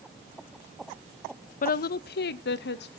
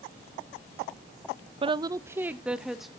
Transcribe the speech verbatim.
But a little pig that has